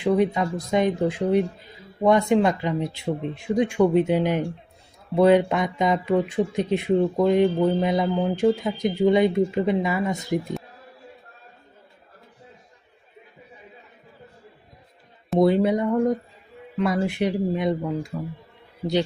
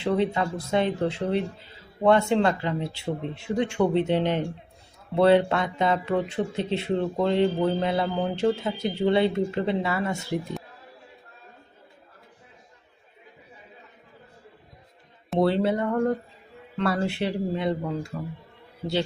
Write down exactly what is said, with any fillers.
শহীদ আবু সাঈদ ও শহীদ ওয়াসিম আকরামের ছবি। শুধু ছবিতে নেই, বইয়ের পাতা, প্রচ্ছদ থেকে শুরু করে বইমেলা মঞ্চেও থাকছে জুলাই বিপ্লবের নানা স্মৃতি। বইমেলা হলো মানুষের মেলবন্ধন, যে